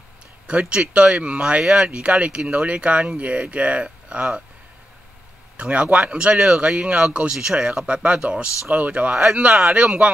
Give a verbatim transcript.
佢絕對唔係啊！而家你見到呢間嘢嘅啊同有關，咁所以呢度佢已經有告示出嚟啊，個 Barbados 嗰度就話誒嗱，呢個唔關